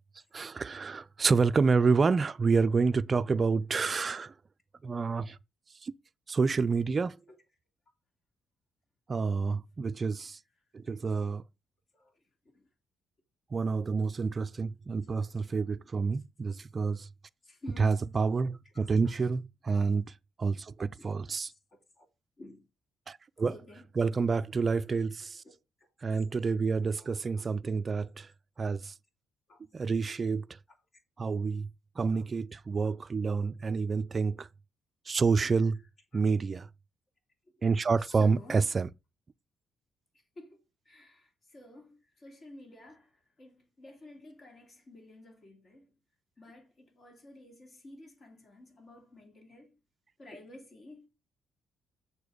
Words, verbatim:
So, welcome everyone. We are going to talk about uh, social media, uh, which is which is uh, one of the most interesting and personal favorite for me, just because it has a power, potential, and also pitfalls. Well, welcome back to Life Tales, and today we are discussing something that has reshaped how we communicate, work, learn, and even think: social media, in short form, So, S M. so social media, it definitely connects billions of people, but it also raises serious concerns about mental health, privacy,